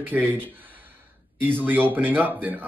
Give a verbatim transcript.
cage easily opening up, then